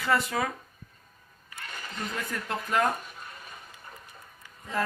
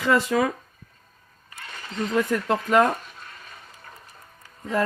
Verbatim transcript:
création. Je vous ferai cette porte là.